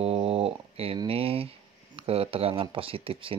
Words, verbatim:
ini ketegangan positif sini.